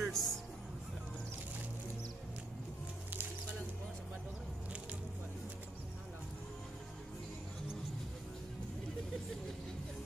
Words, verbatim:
Cheers!